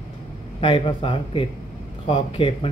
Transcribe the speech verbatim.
ในภาษาอังกฤษขอบเขตมัน